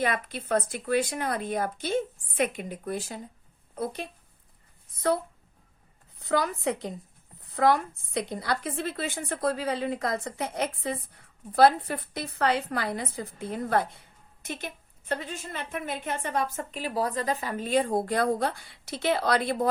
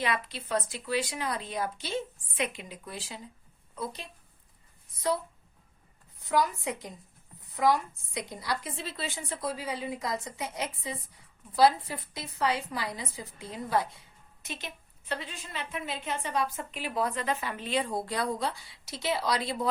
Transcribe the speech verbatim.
ये आपकी first equation है और ये आपकी सेकंड इक्वेशन है. Okay, so from second from second आप किसी भी इक्वेशन से कोई भी वैल्यू निकाल सकते हैं. X is one fifty five minus fifteen Y. ठीक है, सब्स्टिट्यूशन मेथड मेरे ख्याल से अब आप सबके लिए बहुत ज्यादा फैमिलियर हो गया होगा. ठीक है, और ये बहुत